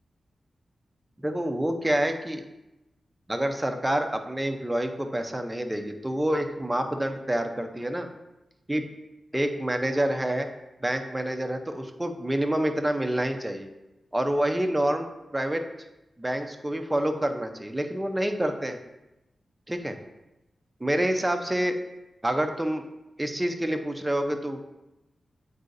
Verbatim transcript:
देखो वो क्या है कि अगर सरकार अपने एम्प्लॉय को पैसा नहीं देगी तो वो एक मापदंड तैयार करती है ना कि एक मैनेजर है, बैंक मैनेजर है, तो उसको मिनिमम इतना मिलना ही चाहिए। और वही नॉर्म प्राइवेट बैंक्स को भी फॉलो करना चाहिए, लेकिन वो नहीं करते हैं। ठीक है। मेरे हिसाब से, अगर तुम इस चीज के लिए पूछ रहे हो कि तुम